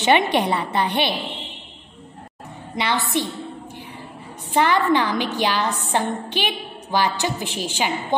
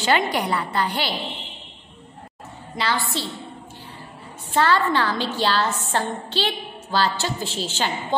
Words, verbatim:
क्षण कहलाता है। नाउ सी, सार्वनामिक या संकेतवाचक विशेषण।